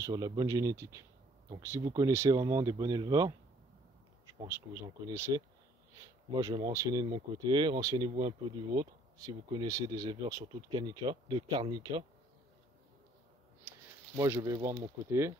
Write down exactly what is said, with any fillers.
sur la bonne génétique. Donc si vous connaissez vraiment des bons éleveurs, je pense que vous en connaissez, moi je vais me renseigner de mon côté, renseignez-vous un peu du vôtre, si vous connaissez des éleveurs surtout de Carnica, de Carnica. Moi je vais voir de mon côté,